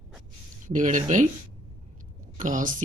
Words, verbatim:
divided by cos